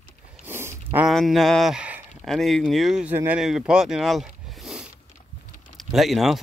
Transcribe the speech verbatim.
and uh, any news and any reporting, I'll let you know.